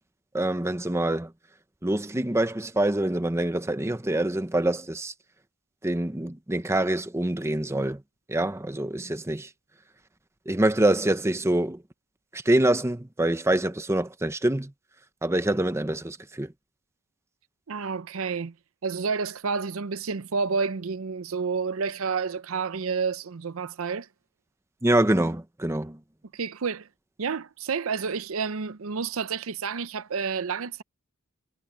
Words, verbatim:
ähm, wenn sie mal losfliegen beispielsweise, wenn sie mal längere Zeit nicht auf der Erde sind, weil das, das den, den Karies umdrehen soll. Ja, also ist jetzt nicht, ich möchte das jetzt nicht so stehen lassen, weil ich weiß nicht, ob das so hundert Prozent stimmt, aber ich habe damit ein besseres Gefühl. Ah, okay. Also soll das quasi so ein bisschen vorbeugen gegen so Löcher, also Karies und sowas halt? Ja, genau, genau. Okay, cool. Ja, safe. Also ich ähm, muss tatsächlich sagen, ich habe äh, lange Zeit